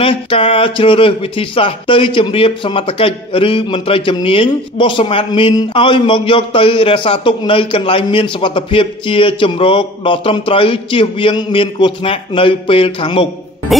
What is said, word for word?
ការជ្រើសរើសវិធីសាស្ត្រទៅជំរាបសមត្ថកិច្ចឬមន្ត្រីជំនាញបោះសម្អាតមីនឲ្យមកយកទៅរក្សាទុកនៅកន្លែងមានសុវត្ថិភាពជាជំរកដ៏ត្រឹមត្រូវជៀសវាងមានគ្រោះថ្នាក់នៅពេលខាងមុខ